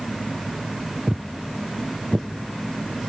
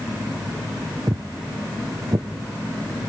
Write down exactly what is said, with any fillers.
(no speech)